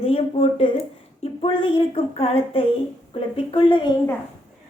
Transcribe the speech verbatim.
இதையும் போட்டு இப்பொழுது இருக்கும் காலத்தை குழப்பிக்கொள்ள வேண்டாம்.